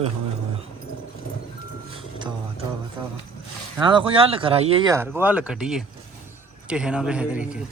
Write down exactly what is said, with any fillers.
ਹੋਏ ਹੋਏ ਤਾ ਤਾ ਤਾ ਇਹਨਾਂ ਦਾ ਕੋਈ ਹੱਲ ਕਰਾਈਏ ਯਾਰ, ਕੋਈ ਹੱਲ ਕੱਢੀਏ ਕਿਸੇ ਨਾ ਕਿਸੇ ਤਰੀਕੇ।